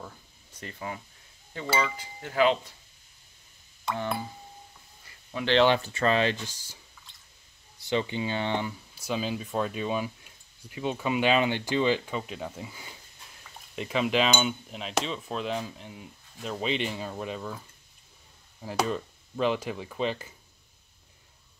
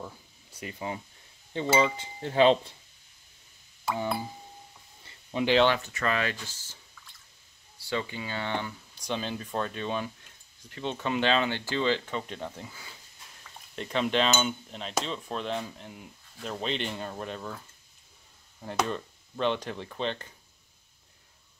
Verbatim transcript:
Seafoam. It worked. It helped. Um, one day I'll have to try just soaking um, some in before I do one. Because people come down and they do it. Coke did nothing. They come down and I do it for them and they're waiting or whatever. And I do it relatively quick.